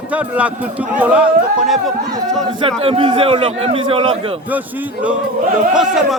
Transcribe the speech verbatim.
De la culture viola, je connais beaucoup de choses. Vous êtes un muséologue, un muséologue. Je suis le, le conservateur.